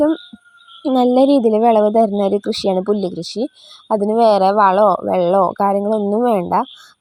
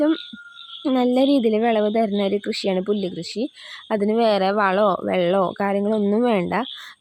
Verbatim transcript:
ഏറ്റവും നല്ല രീതിയിൽ വിളവ് തരുന്ന ഒരു കൃഷിയാണ് പുല്ല് കൃഷി. അതിന് വേറെ വളമോ വെള്ളമോ കാര്യങ്ങളൊന്നും വേണ്ട.